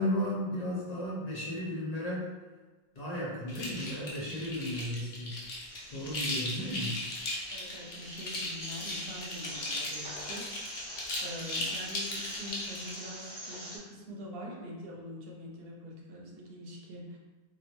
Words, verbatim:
galiba biraz daha beşeri bilimlere daha yakın değil mi? Yani beşeri bilimlerdesiniz. Doğru mu diyorum değil mi? Evet, evet. Beşeri bilimler, insan bilimler. Yani şimdi tabii biraz politik kısmı da var. Medya olunca, medya ve politika arasındaki ilişki